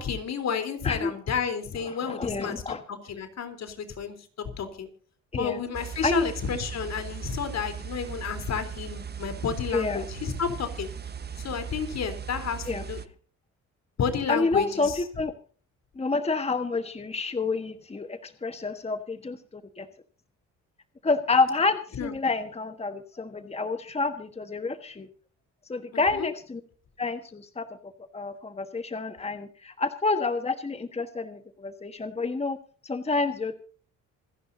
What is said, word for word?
talking. Meanwhile, inside I'm dying, saying, when will this Yeah. man stop talking? I can't just wait for him to stop talking. But Yeah. with my facial I expression, and he saw that I did not even answer him, my body Yeah. language, he stopped talking. So I think, yeah, that has to Yeah. do. Body And you know, language some is, people, no matter how much you show it, you express yourself, they just don't get it. Because I've had true. similar encounter with somebody. I was traveling, it was a road trip. So the guy Mm-hmm. next to me was trying to start up a, a conversation, and at first I was actually interested in the conversation, but you know, sometimes you're